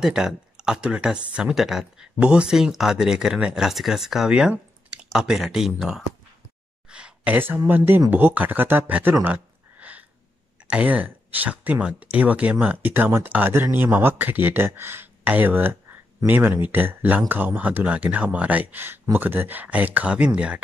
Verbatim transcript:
අදටත් අතුලට සමිතටත් බොහෝ සෙයින් ආදරය කරන රසික රසිකාවියන් අපේ රටේ ඉන්නවා. ඇය සම්බන්ධයෙන් බොහෝ කටකතා පැතිරුණත් ඇය ශක්තිමත් ඒ වගේම ඉතාමත් ආදරණීය මවක් හැටියට ඇයව මේ වන විට ලංකාවම හඳුනාගෙන හමාරයි. මොකද ඇය කාවින්දයාට